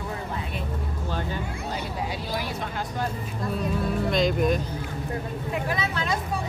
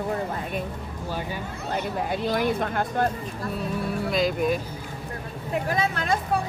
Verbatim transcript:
We're lagging. Lagging? Lagging bad. You want to use my hotspot? Mm, maybe.